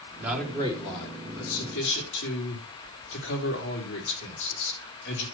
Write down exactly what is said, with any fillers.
Not a great lot, but sufficient to to cover all your expenses.